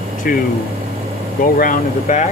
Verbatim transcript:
to go around in the back